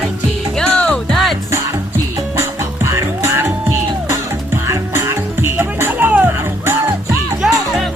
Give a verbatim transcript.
Go, dance!